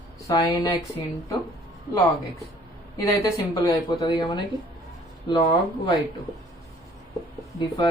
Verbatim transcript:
Sign X into log X. ఇదైతే సింపుల్గా అయిపోతుంది ఇక మనకి. Log y two differ